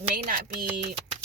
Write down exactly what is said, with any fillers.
may not be